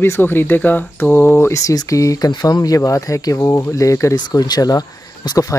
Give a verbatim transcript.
भी इसको ख़रीदेगा तो इस चीज़ की कंफर्म ये बात है कि वो लेकर इसको इंशाल्लाह उसको